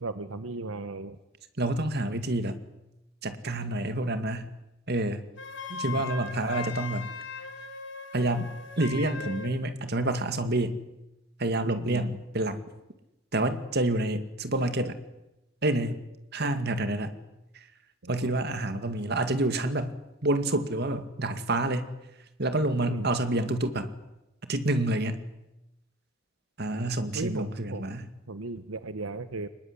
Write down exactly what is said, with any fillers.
แบบมีทอมมี่มาเราก็ต้องหาวิธีแบบจัดการหน่อยไอ้พวกนั้นนะเออคิดว่าระหว่างทางอาจจะต้องแบบพยายามหลีกเลี่ยงผมไม่อาจจะไม่ปะทะซอมบี้พยายามหลบเลี่ยงเป็นหลักแต่ว่าจะอยู่ในซูเปอร์มาร์เก็ตอะเอ้ยในห้างแถวๆนั้นอะเราคิดว่าอาหารก็มีเราอาจจะอยู่ชั้นแบบบนสุดหรือว่าแบบดาดฟ้าเลยแล้วก็ลงมาเอาเสบียงตุกๆแบบอาทิตย์หนึ่งอะไรเงี้ยอ่าส่งทีมลงเรือมาผมมีไอเดียก็คือ